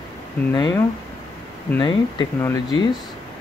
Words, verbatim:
नई नई टेक्नोलॉजीज़